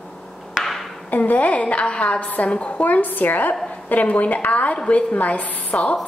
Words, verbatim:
And then I have some corn syrup that I'm going to add with my salt.